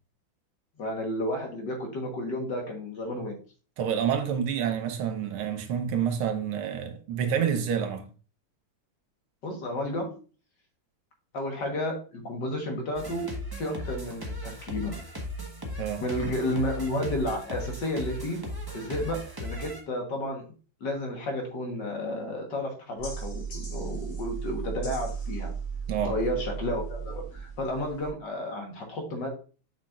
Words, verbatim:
يعني الواحد اللي بياكل تونة كل يوم ده كان زمانه مات. طب الأمالجم دي يعني مثلا آه، مش ممكن مثلا آه، بيتعمل إزاي الأمالجم؟ بص امالجم، اول حاجه الكومبوزيشن بتاعته في اكتر من تركيبه. من اه. الج- الم- المواد الع- الاساسيه اللي فيه الزئبق، لانك انت طبعا لازم الحاجه تكون آه، تعرف تحركها وت- وت- وتتلاعب فيها، اه. تغير شكلها وكذا. فالامالجم آه، هتحط ماده